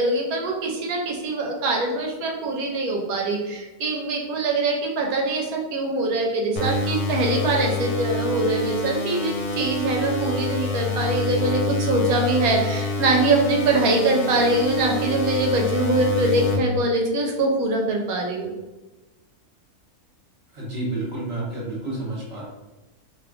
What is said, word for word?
लगी, पर वो किसी ना किसी व कारणवश मैं पूरी नहीं हो पा रही, कि मेरे को लग रहा है कि पता नहीं ऐसा क्यों हो रहा है मेरे साथ, कि पहली बार ऐसे ज हो रहा है मेरे साथ कि ये चीज़ है मैं पूरी नहीं कर पा रही। अगर मैंने कुछ सोचा भी है, ना ही अपनी पढ़ाई कर पा रही हूँ, ना ही जो मेरे बचे हुए प्रोजेक्ट हैं कॉलेज के उसको पूरा कर पा रही हूँ। जी, बिल्कुल, मैं आपकी बात बिल्कुल समझ पा